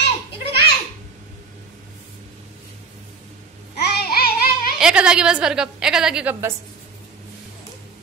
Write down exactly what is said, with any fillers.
एका जागी बस बर गप, एका जागी गप बस.